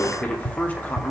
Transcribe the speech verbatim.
that it first caught